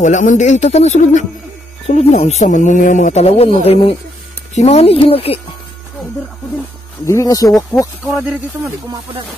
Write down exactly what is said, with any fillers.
Wala man di ay tatang sulod na. Sulod na. Unsa man mo nga mga talawan man kay mo. Si Manny yun laki. Order ako din. Dili nga siya wakwak. Ikaw ra diri dito man di ko mapadang.